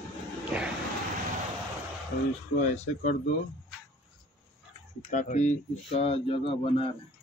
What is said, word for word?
तो इसको ऐसे कर दो ताकि इसका जगह बना रहे।